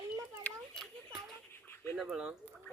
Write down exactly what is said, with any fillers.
என்ன பழம்?